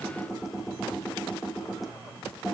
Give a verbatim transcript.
(no speech)